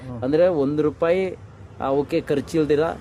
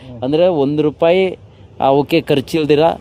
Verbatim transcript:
ಅಂದರೆ ಒಂದು ರೂಪಾಯಿ ಅವಕ್ಕೆ ಖರ್ಚಿಲ್ದಿರ